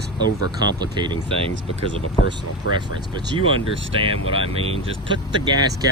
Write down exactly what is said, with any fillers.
overcomplicating things because of a personal preference, but you understand what I mean. Just put the gas cap